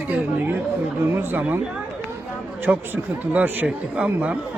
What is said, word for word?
Derneği kurduğumuz zaman çok sıkıntılar çektik ama